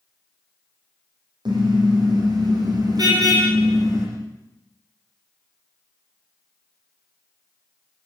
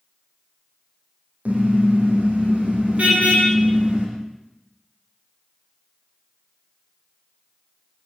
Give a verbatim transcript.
(no speech)